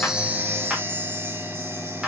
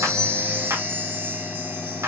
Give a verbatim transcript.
(no speech)